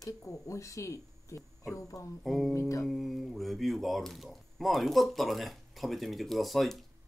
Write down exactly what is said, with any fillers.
結構美味しいって評判を見た。レビューがあるんだ。まあよかったらね食べてみてください。